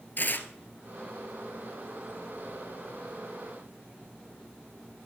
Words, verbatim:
(no speech)